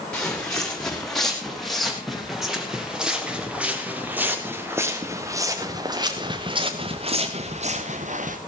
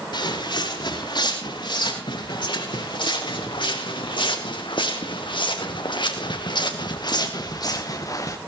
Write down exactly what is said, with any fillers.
(no speech)